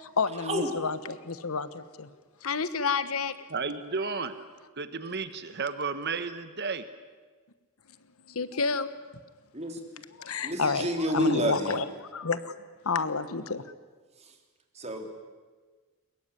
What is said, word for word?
Oh, and then Mister Roderick. Mister Roderick, too. Hi, Mister Roderick. How you doing? Good to meet you. Have an amazing day. You too. Miss, All right. Junior, I'm we love you. Yes. Oh, I love you too. So